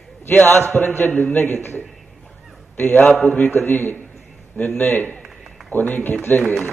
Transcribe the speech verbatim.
जे आजपर्यंत जे निर्णय घेतले ते यापूर्वी कधी निर्णय कोणी घेतले